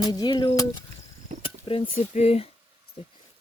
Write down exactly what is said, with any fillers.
Неділю, в принципі,